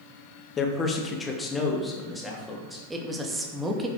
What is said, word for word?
Their persecutrix knows of this affluence. It was a smoking